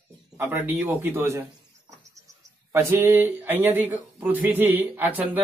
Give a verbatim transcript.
આપણે ડી ઓળખીતો છે. પછી અહીંયાથી પૃથ્વીથી આ ચંદ્ર